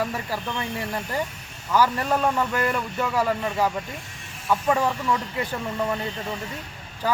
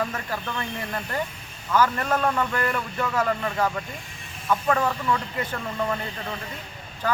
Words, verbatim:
అందరికీ అర్థమైంది ఏంటంటే ఆరు నెలల్లో నలభై వేల ఉద్యోగాలు అన్నారు కాబట్టి అప్పటి వరకు నోటిఫికేషన్లు ఉండవనేటటువంటిది